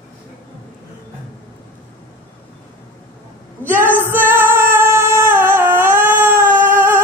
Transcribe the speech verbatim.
Yes, sir.